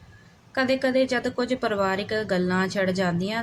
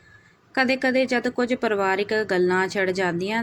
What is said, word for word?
ਕਦੇ-ਕਦੇ ਜਦ ਕੁਝ ਪਰਿਵਾਰਿਕ ਗੱਲਾਂ ਛਿੜ ਜਾਂਦੀਆਂ